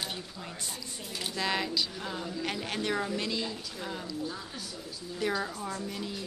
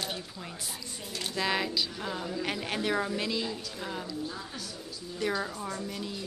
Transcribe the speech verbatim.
viewpoints that, um, and and there are many, um, there are many